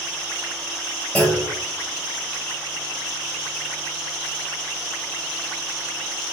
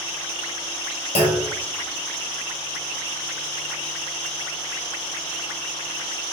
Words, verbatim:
(no speech)